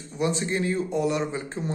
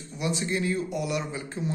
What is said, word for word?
Once again, you all are welcome